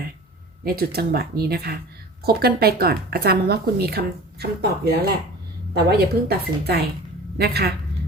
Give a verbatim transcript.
ในจุดจังหวะนี้นะคะคบกันไปก่อนอาจารย์มองว่าคุณมีคำคำตอบอยู่แล้วแหละแต่ว่าอย่าเพิ่งตัดสินใจนะคะ